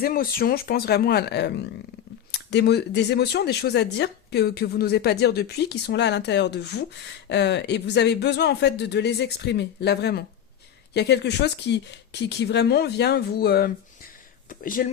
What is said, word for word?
émotions, je pense vraiment à... Euh, Des, des émotions, des choses à dire que, que vous n'osez pas dire depuis, qui sont là à l'intérieur de vous, euh, et vous avez besoin en fait de, de les exprimer, là vraiment. Il y a quelque chose qui, qui, qui vraiment vient vous... Euh, j'ai le